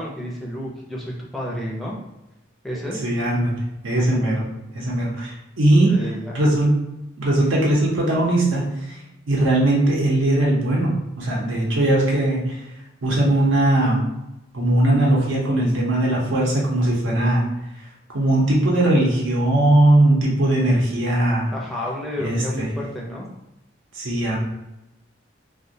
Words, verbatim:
Lo que dice Luke, yo soy tu padre, ¿no? ¿Ese? Sí, ándale, ese mero, ese mero. Y Sí, ajá. resul- resulta que él es el protagonista y realmente él era el bueno. O sea, de hecho ya ves que usan una, como una analogía con el tema de la fuerza, como si fuera como un tipo de religión, un tipo de energía, Ajá, una ideología muy este, fuerte, ¿no? sí,